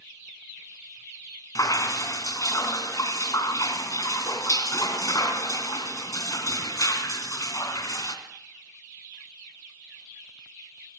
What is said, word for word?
(no speech)